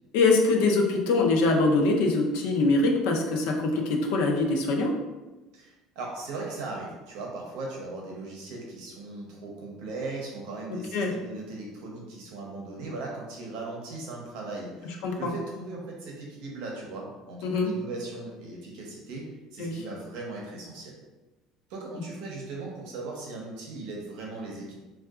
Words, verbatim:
Et est-ce que des hôpitaux ont déjà abandonné des outils numériques parce que ça compliquait trop la vie des soignants? Alors, c'est vrai que ça arrive. Tu vois, parfois, tu vas avoir des logiciels qui sont trop complexes ou encore même des OK, systèmes de notes électroniques qui sont abandonnés, voilà, quand ils ralentissent hein, le travail. je Le comprends. fait de trouver en fait cet équilibre-là, tu vois, entre Mmh. innovation et efficacité, c'est ce qui va vraiment être essentiel. Toi, comment tu ferais justement pour savoir si un outil, il aide vraiment les équipes?